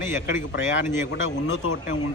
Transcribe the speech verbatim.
ఎక్కడికి ప్రయాణం చేయకుండా ఉన్న తోటనే